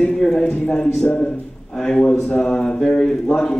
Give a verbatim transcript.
In the year nineteen ninety-seven, I was uh, very lucky